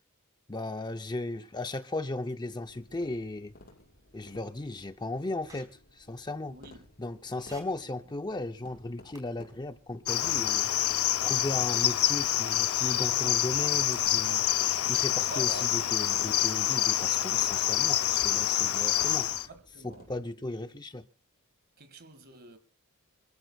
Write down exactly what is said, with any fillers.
Bah, j'ai, à chaque fois, j'ai envie de les insulter et, et je leur dis, j'ai pas envie en fait, sincèrement. Oui, Donc, sincèrement, si on peut, ouais, joindre l'utile à l'agréable, comme tu as dit, et trouver un métier qui, qui est dans ton domaine et qui, qui fait partie aussi de tes, de tes hobbies, de passe-temps, sincèrement, faut se lancer directement. Faut exactement. pas du tout y réfléchir. Quelque chose, euh,